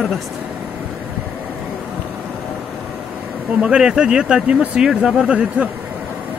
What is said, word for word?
जबरदस्त मगर ये सीट जबरदस्त